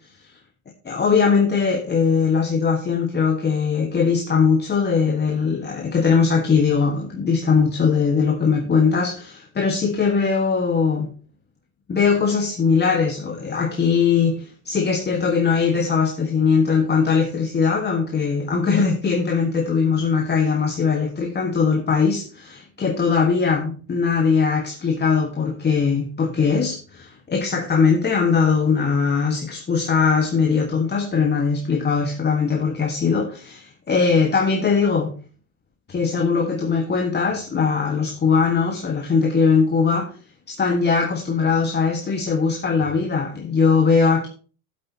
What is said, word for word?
Obviamente, eh, la situación creo que que dista mucho de del, eh, que tenemos aquí, digo, dista mucho de de lo que me cuentas, pero sí que veo veo cosas similares. O eh, aquí sí que es cierto que no hay desabastecimiento en cuanto a electricidad, aunque aunque recientemente tuvimos una caída masiva eléctrica en todo el país, que todavía nadie ha explicado por qué por qué es. Exactamente, han dado unas excusas medio tontas, pero nadie ha explicado exactamente por qué ha sido. Eh, también te digo que según lo que tú me cuentas, la- los cubanos, o la gente que vive en Cuba, están ya acostumbrados a esto y se buscan la vida. Yo veo aquí